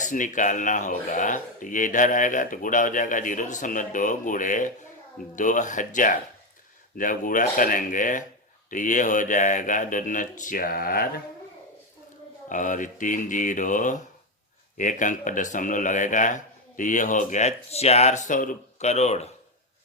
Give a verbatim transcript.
निकालना होगा तो ये इधर आएगा तो गुणा हो जाएगा जीरो दशमलव दो गुणे दो हज़ार। जब गुणा करेंगे तो ये हो जाएगा दो दूना चार और तीन जीरो एक अंक पर दशमलव लगेगा तो ये हो गया चार सौ करोड़।